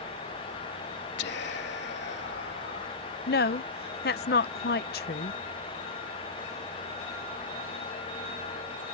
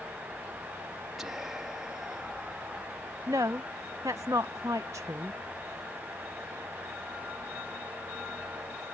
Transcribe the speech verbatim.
No, that's not quite true.